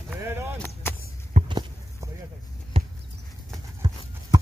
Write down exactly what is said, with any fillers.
Head on.